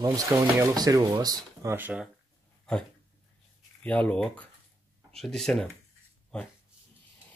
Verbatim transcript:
Vamos scaunii loc serios, așa, hai, ia loc și desenăm, hai.